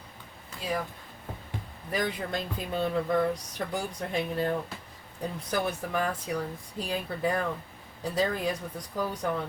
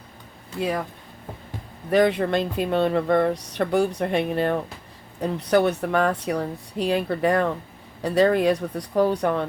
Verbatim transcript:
Yeah. There's your main female in reverse. Her boobs are hanging out. And so is the masculine's. He anchored down. And there he is with his clothes on.